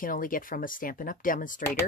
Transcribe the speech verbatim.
can only get from a Stampin' Up! Demonstrator.